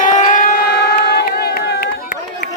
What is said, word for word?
(no speech)